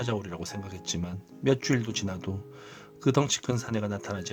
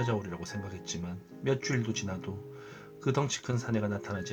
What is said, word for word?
찾아오리라고 생각했지만 몇 주일도 지나도 그 덩치 큰 사내가 나타나지